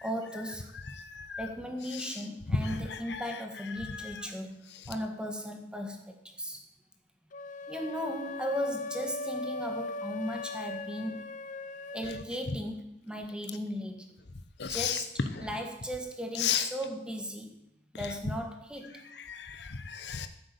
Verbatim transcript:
authors, recommendation, and the impact of a literature on a personal perspectives. You know, I was just thinking about how much I have been elevating my reading lately. Just life just getting so busy does not hit.